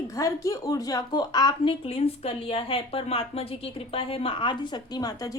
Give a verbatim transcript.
घर की ऊर्जा को आपने क्लींस कर लिया है। परमात्मा जी की कृपा है, माँ आदि शक्ति माता जी